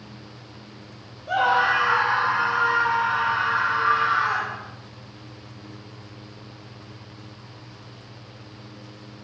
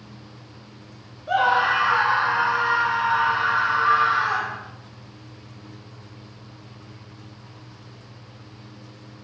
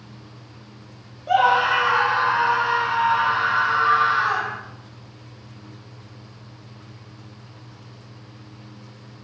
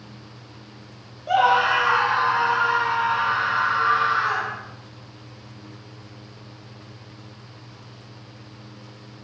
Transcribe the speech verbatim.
(no speech)